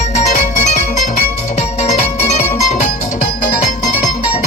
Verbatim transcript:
(no speech)